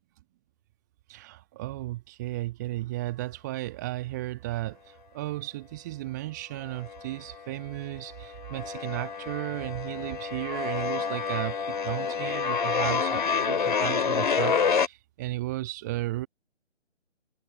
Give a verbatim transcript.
Okay, I get it. Yeah, that's why I heard that. Oh, so this is the mention of this famous Mexican actor, and he lives here, and it was like a big mountain with a house, with a house on the top, and it was uh,